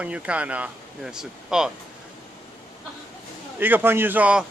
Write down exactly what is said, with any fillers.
朋友看啊，也是哦。一个朋友说